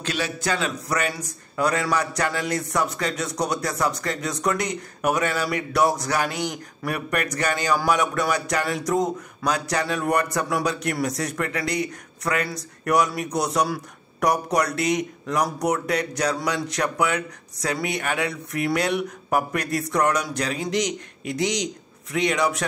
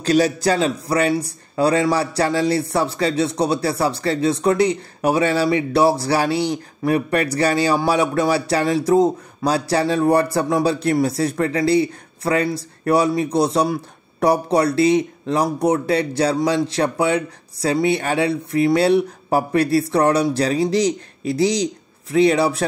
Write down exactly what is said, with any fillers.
Killer channel friends ఎవరైనా మా ఛానల్ని సబ్స్క్రైబ్ చేసుకోకపోతే సబ్స్క్రైబ్ చేసుకోండి. ఎవరైనా మీ డాగ్స్ కానీ మీ పెట్స్ కానీ అమ్మాలనుకుంటే మా ఛానల్ త్రూ మా ఛానల్ వాట్సాప్ నెంబర్కి మెసేజ్ పెట్టండి. ఫ్రెండ్స్ ఇవాళ మీకోసం top quality long coated German shepherd semi adult female puppy తీసుకురావడం జరిగింది. ఇది ఫ్రీ అడాప్షన్